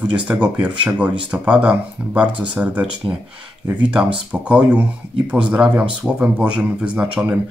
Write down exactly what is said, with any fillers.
dwudziestego pierwszego listopada. Bardzo serdecznie witam z pokoju i pozdrawiam Słowem Bożym wyznaczonym